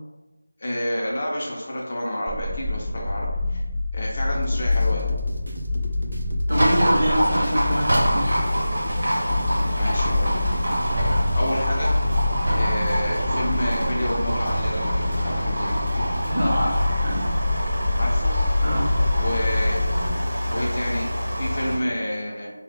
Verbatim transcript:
آه لا يا باشا، بتفرج طبعا على عربي، اكيد بتفرج على عربي. آه في حاجات مصريه حلوه قوي. طب ايه كده اغنيه ماشي. اول حاجه آه فيلم بلية ودموع على اليد بتاع محمود. لا عارفه. و وايه تاني؟ في فيلم